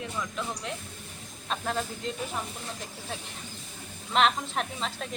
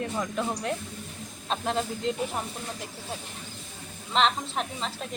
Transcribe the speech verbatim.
ঘন্টা হবে। আপনারা ভিডিওটা সম্পূর্ণ দেখতে থাকুন। মা এখন সাথী মাছটাকে